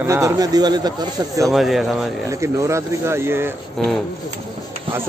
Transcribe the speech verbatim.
घर में दिवाली तक कर सकते हो, समझ गया समझ गया, लेकिन नवरात्रि का ये